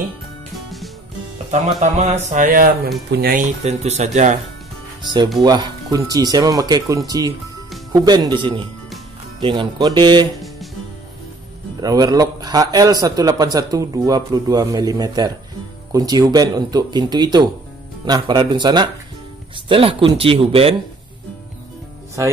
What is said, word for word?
Pertama-tama saya mempunyai tentu saja sebuah kunci. Saya memakai kunci Huben di sini dengan kode drawer lock H L satu delapan satu dua puluh dua milimeter. Kunci Huben untuk pintu itu. Nah, para dun sana, setelah kunci Huben,